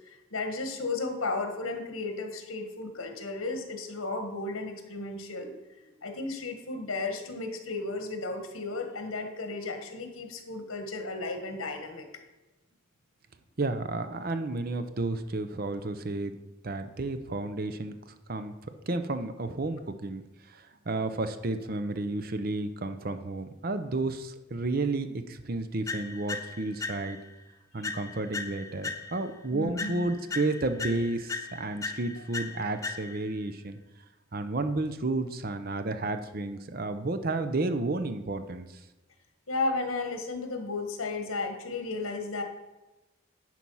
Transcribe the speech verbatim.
That just shows how powerful and creative street food culture is. It's raw, bold, and experimental. I think street food dares to mix flavors without fear, and that courage actually keeps food culture alive and dynamic. Yeah, uh, and many of those chefs also say that their foundation come came from a home cooking. Uh, first taste memory usually come from home. Uh, those really experience define what feels right and comforting later. Uh, home foods create the base, and street food adds a variation. And one builds roots, and other adds wings. Uh, both have their own importance. Yeah, when I listen to the both sides, I actually realize that